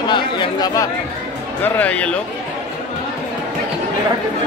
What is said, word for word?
ये हंगामा कर रहे हैं ये लोग।